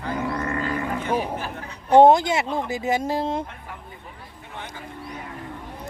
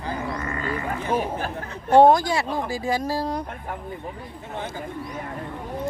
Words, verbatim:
โอ้แยกลูกได้เดือนนึง